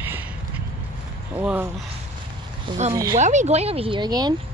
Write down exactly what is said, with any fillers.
Whoa. Um, where are we going over here again?